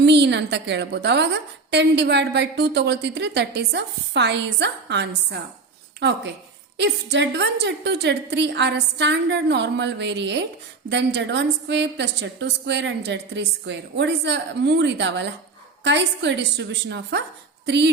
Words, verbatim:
ಮೀನ್ ಅಂತ ಕೇಳಬಹುದು. ಅವಾಗ ten divide by two ತಗೊಳ್ತಿದ್ರೆ that is a five is a answer. Okay, if Z one, Z two, Z three are a standard normal variate, then Z one square plus Z two square and Z three square. What is the ಮೂರ್ ಇದಾವಲ್ಲ chi square distribution of a three